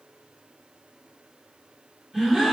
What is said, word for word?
(no speech)